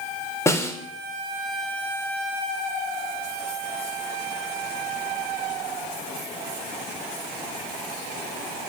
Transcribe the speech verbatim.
(no speech)